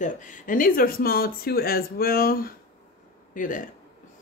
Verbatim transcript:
So, and these are small too as well. Look at that.